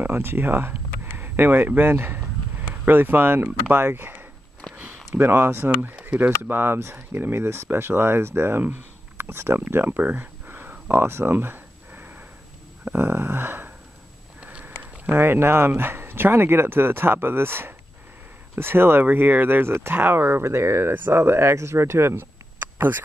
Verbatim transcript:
on Chiha. Anyway, been really fun. Bike been awesome. Kudos to Bob's getting me this Specialized um, stump jumper. Awesome. Uh, Alright, now I'm trying to get up to the top of this this hill over here. There's a tower over there. I saw the access road to it. It looks